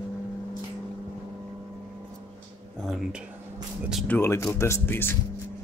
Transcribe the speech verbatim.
And let's do a little test piece.